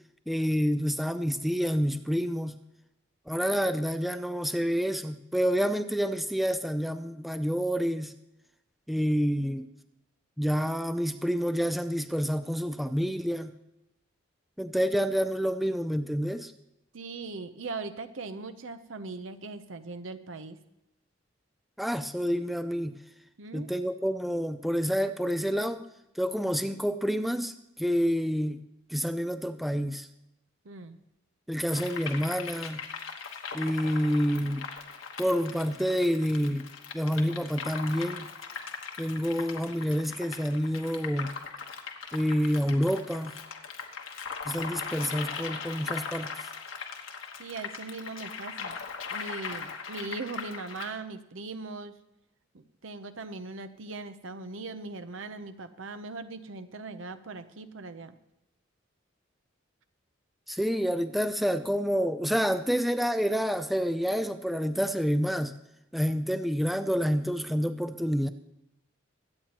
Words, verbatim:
eh, estaban mis tías, mis primos. Ahora la verdad ya no se ve eso, pero obviamente ya mis tías están ya mayores, eh, ya mis primos ya se han dispersado con su familia, entonces ya, ya no es lo mismo, ¿me entendés? Sí, y ahorita que hay muchas familias que se están yendo del país. Ah, eso dime a mí. Yo ¿Mm? tengo como, por esa, por ese lado, tengo como cinco primas que, que están en otro país. Mm. El caso de mi hermana, y por parte de, de la familia de mi papá también, tengo familiares que se han ido eh, a Europa, están dispersados por, por muchas partes. Sí, a eso mismo me pasa. Mi, mi hijo, mi mamá, mis primos. Tengo también una tía en Estados Unidos, mis hermanas, mi papá, mejor dicho, gente regada por aquí y por allá. Sí, ahorita o sea como, o sea, antes era, era, se veía eso, pero ahorita se ve más. La gente migrando, la gente buscando oportunidades.